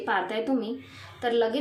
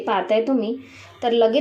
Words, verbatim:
पाहताय तुम्ही तर लगेच